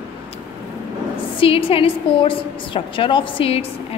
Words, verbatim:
Seeds and spores, structure of seeds and